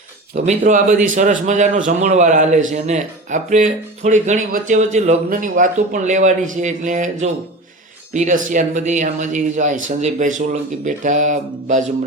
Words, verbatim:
તો મિત્રો આ બધી સરસ મજાનો જમણવાર હાલે છે અને આપણે થોડી ઘણી વચ્ચે વચ્ચે લગ્નની વાતો પણ લેવાની છે. એટલે જો પીરસિયાન બધી આમાં જે સંજયભાઈ સોલંકી બેઠા, બાજુમાં